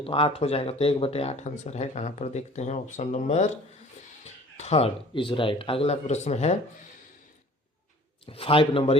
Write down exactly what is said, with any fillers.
तो आठ हो जाएगा। तो एक बटे आठ आंसर है। कहाँ पर देखते हैं, option number third is right. अगला प्रश्न है फाइव नंबर